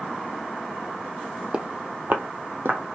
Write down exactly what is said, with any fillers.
(no speech)